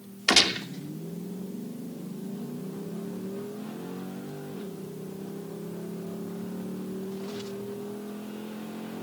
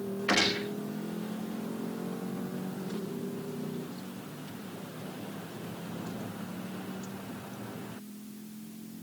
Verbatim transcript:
(no speech)